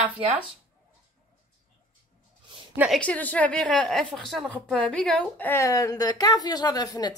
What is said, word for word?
Avia's. Nou, ik zit dus uh, weer uh, even gezellig op uh, Bigo. En de cavia's hadden even net